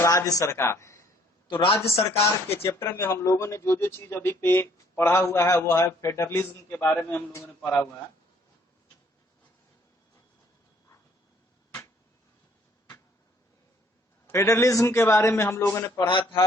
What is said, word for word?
राज्य सरकार। तो राज्य सरकार के चैप्टर में हम लोगों ने जो जो चीज अभी पे पढ़ा हुआ है वो है फेडरलिज्म के बारे में हम लोगों ने पढ़ा हुआ है। फेडरलिज्म के बारे में हम लोगों ने पढ़ा था